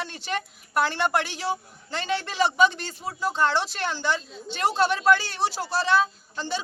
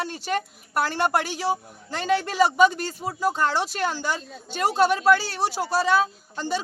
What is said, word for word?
નીચે પાણીમાં પડી ગયો, નહીં નહીં બી લગભગ વીસ ફૂટનો ખાડો છે અંદર. જેવું ખબર પડી એવું છોકરા અંદર